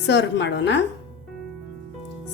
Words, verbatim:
Serve ಮಾಡೋಣ.